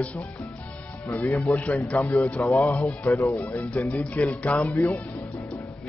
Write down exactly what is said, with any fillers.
Eso, me vi envuelto en cambio de trabajo, pero entendí que el cambio